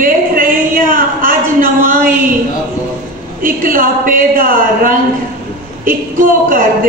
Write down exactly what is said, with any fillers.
देख रही अज नवाई इकलापे दा रंग इक्को कर दे।